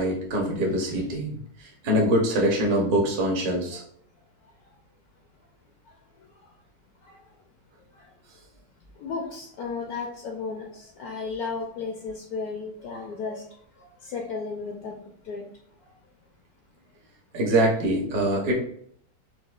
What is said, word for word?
light, comfortable seating, and a good selection of books on shelves. Books, uh, that's a bonus. I love places where you can just settle in with a good read. Exactly. Uh, it